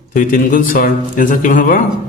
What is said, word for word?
দুই তিন গুণ ছয়, आंसर কি হবে?